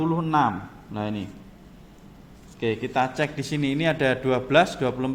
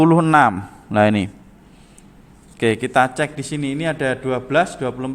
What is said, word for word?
dua puluh enam. Nah ini. Oke, kita cek di sini. Ini ada dua belas, dua puluh empat